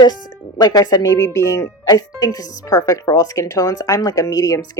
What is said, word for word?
this, like I said, maybe being, I think this is perfect for all skin tones. I'm like a medium skin